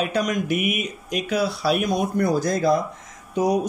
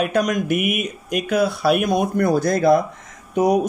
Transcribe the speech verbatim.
vitamin D एक high amount में हो जाएगा तो